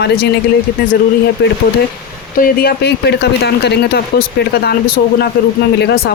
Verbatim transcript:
हमारे जीने के लिए कितने ज़रूरी है पेड़ पौधे। तो यदि आप एक पेड़ का भी दान करेंगे तो आपको उस पेड़ का दान भी सौ गुना के रूप में मिलेगा।